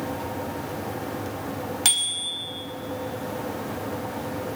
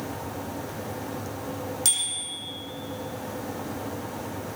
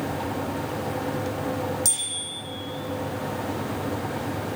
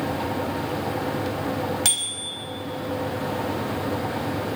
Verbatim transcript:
(no speech)